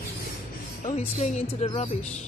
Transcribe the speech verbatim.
Oh, he's going into the rubbish.